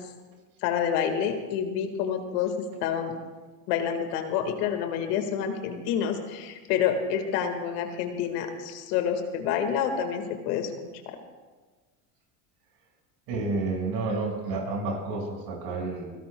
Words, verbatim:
sala de baile y vi cómo todos estaban bailando tango, y claro, la mayoría son argentinos, pero ¿el tango en Argentina solo se baila o también se puede escuchar? Eh, no, no, la- ambas cosas acá hay.